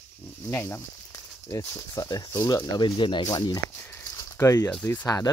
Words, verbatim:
nhanh lắm. Số lượng ở bên trên này các bạn nhìn này, cây ở dưới xà đất